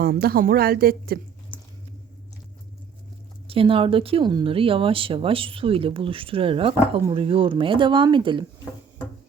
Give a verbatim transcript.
kıvamda hamur elde ettim. Kenardaki unları yavaş yavaş su ile buluşturarak hamuru yoğurmaya devam edelim.